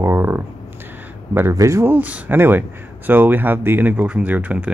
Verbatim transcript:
for better visuals. Anyway, so we have the integral from zero to infinity